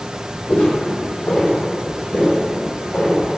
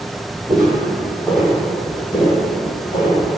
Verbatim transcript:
(no speech)